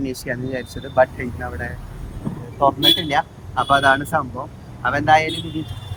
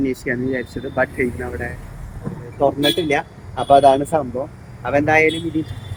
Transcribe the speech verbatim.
അന്വേഷിക്കാന്ന് വിചാരിച്ചത്. ബട്ട് ഇന്ന് അവിടെ തുറന്നിട്ടില്ല. അപ്പൊ അതാണ് സംഭവം. അപ്പൊ എന്തായാലും ഇത്